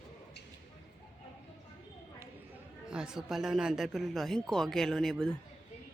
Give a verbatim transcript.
આસોપાલવના અંદર પેલું લોહીને કોગેલો ને એ બધું